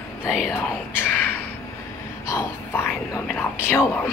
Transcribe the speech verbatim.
They don't. I'll find them and I'll kill them.